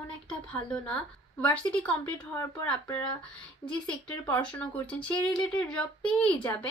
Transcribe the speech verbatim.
একটা ভালো না। ভার্সিটি কমপ্লিট হওয়ার পর আপনারা যে সেক্টরে পড়াশোনা করছেন সেই রিলেটেড জব পেয়েই যাবেন।